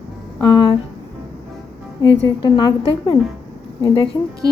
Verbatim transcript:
আর এই যে একটা নাক দেখবেন, এই দেখেন কি